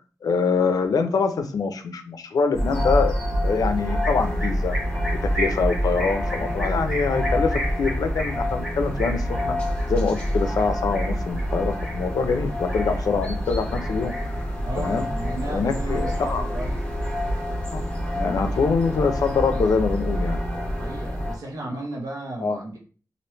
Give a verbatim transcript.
آآ لإن طبعًا أصل مش مش مشروع لبنان ده يعني طبعًا فيزا وتكلفة وطيران، فالموضوع يعني هيكلّفك كتير، لكن إحنا بنتكلّم في العين السخنة زي ما قُلت كده ساعة، ساعة ونُص من القاهرة، فالموضوع جميل وهترجع بسرعة، ممكن ترجع في نفس اليوم. آه، تمام، يعني هناك صح، صح. يعني هتكون صد رد زي ما بنقول يعني. حقيقة، بس إحنا عملنا بقى آه.